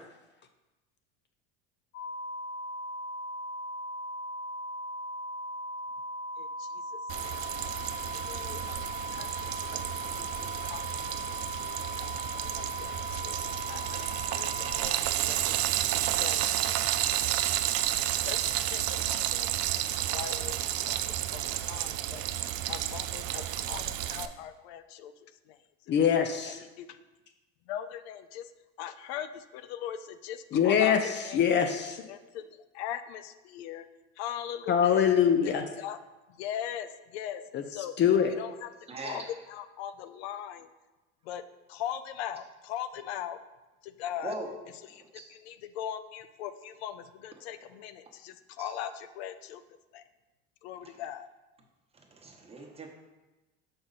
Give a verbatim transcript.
Yes. And know their name. Just I heard the Spirit of the Lord say, just call yes, yes. Into the atmosphere. Hallelujah. Hallelujah. God, yes, yes. Let's so do it. You don't have to call them out on the line, but call them out. Call them out to God. Whoa. And so even if you need to go on mute for a few moments, we're going to take a minute to just call out your grandchildren's name. Glory to God.